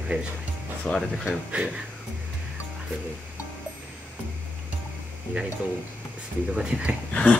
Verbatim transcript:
部屋しかない。そうあれで通って意外とスピードが出ない